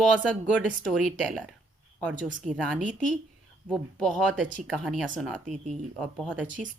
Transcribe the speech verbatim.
was a good story teller, और जो उसकी रानी थी वो बहुत अच्छी कहानियाँ सुनाती थी और बहुत अच्छी